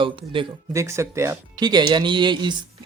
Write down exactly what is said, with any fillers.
देखो देख सकते हैं आप, ठीक है। यानी ये इस